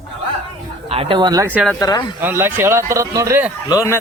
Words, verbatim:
auto ಒಂದ್ ಲಕ್ಷ ಹೇಳತ್ತಾರ ಒಂದ್ ಲಕ್ಷ ಹೇಳತ್ತಾರ ನೋಡ್ರಿ ಲೋನ್